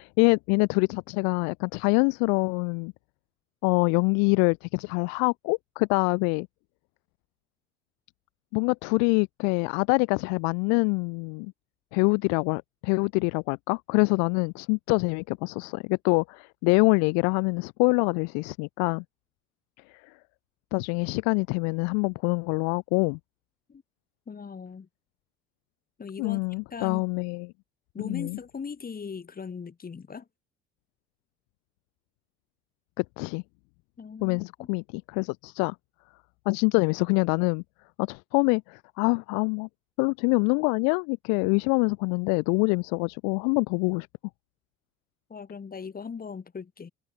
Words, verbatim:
얘, 얘네 둘이 자체가 약간 자연스러운 어, 연기를 되게 잘하고, 그 다음에 뭔가 둘이 이렇게 아다리가 잘 맞는 배우들이라고, 할- 배우들이라고 할까? 그래서 나는 진짜 재밌게 봤었어. 이게 또 내용을 얘기를 하면 스포일러가 될 수 있으니까 나중에 시간이 되면은 한번 보는 걸로 하고, 고마워. 그럼 이건 음, 그 약간 다음에, 음, 로맨스 코미디 그런 느낌인 거야? 그치. 음. 로맨스 코미디. 그래서 진짜, 아, 진짜 재밌어. 그냥 나는, 아, 처음에, 아, 아, 뭐, 별로 재미없는 거 아니야? 이렇게 의심하면서 봤는데 너무 재밌어가지고 한 번 더 보고 싶어. 와, 그럼 나 이거 한번 볼게.